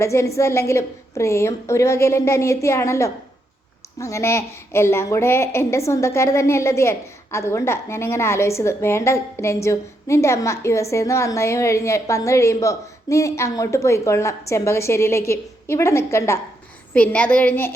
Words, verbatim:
ജനിച്ചതല്ലെങ്കിലും പ്രേയം ഒരു വകയിൽ എൻ്റെ അനിയത്തിയാണല്ലോ. അങ്ങനെ എല്ലാം കൂടെ എൻ്റെ സ്വന്തക്കാർ തന്നെയല്ല ധ്യാൻ. അതുകൊണ്ടാണ് ഞാനിങ്ങനെ ആലോചിച്ചത്. വേണ്ട രഞ്ജു, നിൻ്റെ അമ്മ യു എസ് എന്ന് വന്നു കഴിഞ്ഞ് വന്നു കഴിയുമ്പോൾ നീ അങ്ങോട്ട് പോയിക്കൊള്ളണം, ചെമ്പകശ്ശേരിയിലേക്ക്. ഇവിടെ നിൽക്കണ്ട. പിന്നെ അത് കഴിഞ്ഞ്